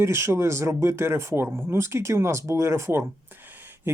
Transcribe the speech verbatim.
Вирішили зробити реформу. Ну, скільки у нас були реформ,